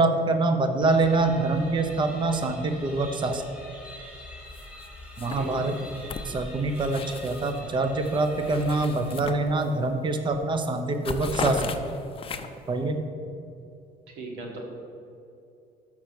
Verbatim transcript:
प्राप्त करना, बदला लेना, धर्म की स्थापना, शांतिपूर्वक शासन। महाभारत शकुनी का लक्ष्य क्या था? राज्य प्राप्त करना, बदला लेना, धर्म की स्थापना, शांतिपूर्वक शासन। ठीक है। तो